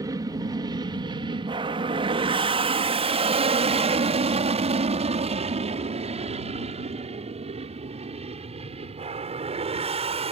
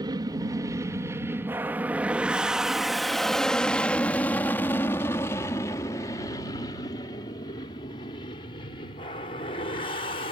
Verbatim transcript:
(no speech)